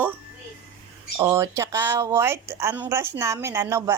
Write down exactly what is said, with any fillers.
O, tsaka white, ang rice namin, ano ba,